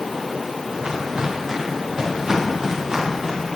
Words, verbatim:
(no speech)